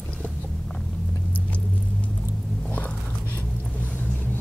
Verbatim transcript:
(no speech)